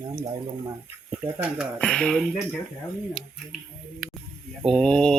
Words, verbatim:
น้ำไหลลงมาแล้วท่านก็จะเดินเล่นแถวๆนี้นะโอ้